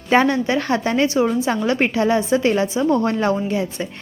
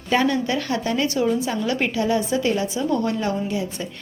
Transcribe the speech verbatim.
त्यानंतर हाताने चोळून चांगलं पिठाला असं तेलाचं मोहन लावून घ्यायचं आहे.